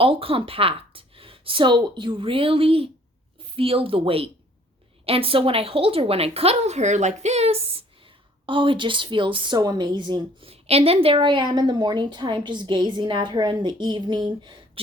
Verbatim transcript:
all compact. So you really feel the weight. And so when I hold her, when I cuddle her like this, oh, it just feels so amazing. And then there I am in the morning time, just gazing at her in the evening,